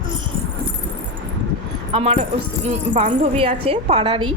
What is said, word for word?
আমার বান্ধবী আছে পাড়ারই,